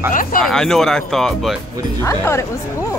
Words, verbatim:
I, I, I know what I thought, but what did you think? I thought it was cool.